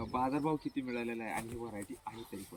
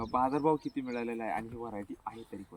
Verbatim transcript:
बाजारभाव किती मिळालेला आहे आणि ही व्हरायटी आहे तरी पण